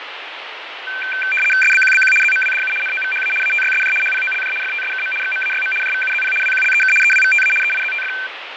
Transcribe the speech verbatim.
(no speech)